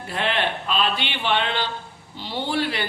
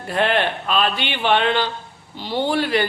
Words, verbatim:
घ आदि वर्ण मूल व्यंजन